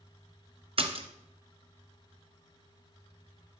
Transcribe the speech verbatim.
(no speech)